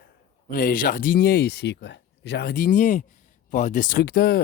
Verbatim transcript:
On est jardinier ici, quoi. Jardinier, pas destructeur.